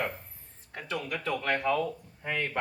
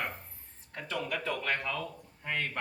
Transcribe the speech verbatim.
กระจงกระจกอะไรเขาให้